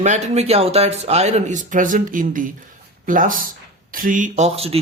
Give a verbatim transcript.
metal में क्या होता है, iron is present in the plus three oxidation